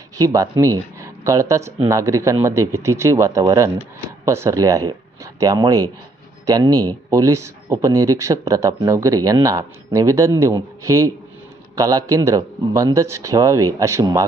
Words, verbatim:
ही बातमी कळताच नागरिकांमध्ये भीतीचे वातावरण पसरले आहे. त्यामुळे त्यांनी पोलीस उपनिरीक्षक प्रताप नवगिरे यांना निवेदन देऊन हे कला केंद्र बंदच ठेवावे अशी मागणी